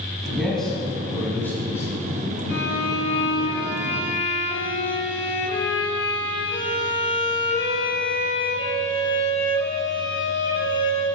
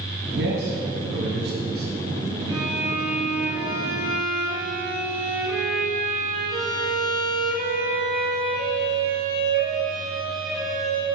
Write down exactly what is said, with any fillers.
Next, go to distance.